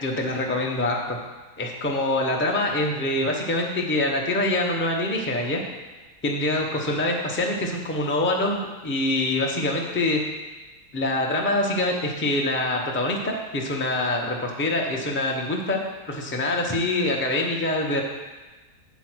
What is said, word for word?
Yo te la recomiendo harto. Es como la trama es de básicamente que a la Tierra llegan unos alienígenas, ¿ya? Que llegan con sus naves espaciales que son como un óvalo y básicamente la trama básicamente es que la protagonista, que es una reportera, es una lingüista profesional así, académica, de